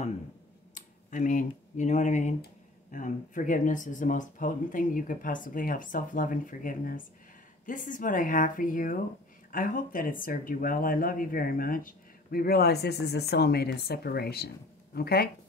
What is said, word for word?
Um, I mean, you know what I mean? Um, forgiveness is the most potent thing you could possibly have, self-love and forgiveness. This is what I have for you. I hope that it served you well. I love you very much. We realize this is a soulmate in separation, okay?